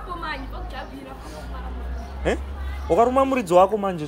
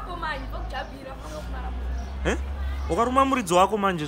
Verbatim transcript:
Eh? Wakarumamuridzi wako manje.